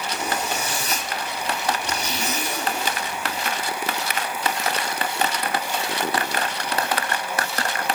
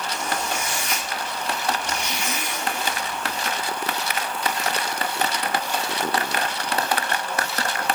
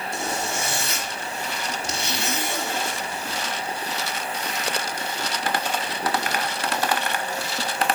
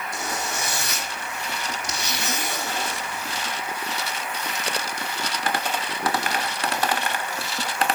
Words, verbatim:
(no speech)